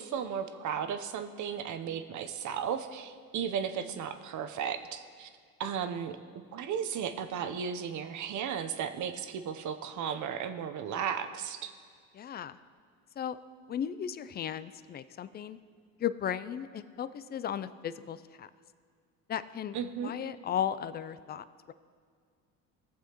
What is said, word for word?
feel more proud of something I made myself, even if it's not perfect. Um, what is it about using your hands that makes people feel calmer and more relaxed? Yeah. So when you use your hands to make something, your brain it focuses on the physical task that can Mm-hmm. quiet all other thoughts.